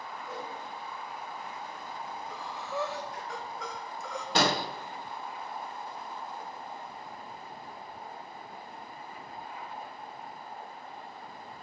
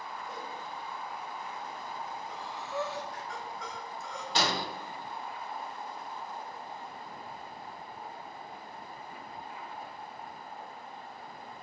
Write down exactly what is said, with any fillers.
(no speech)